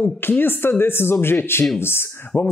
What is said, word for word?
conquista desses objetivos. Vamos